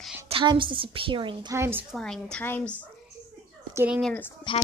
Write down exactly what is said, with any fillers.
Time's disappearing. Time's flying. Time's getting in its pack.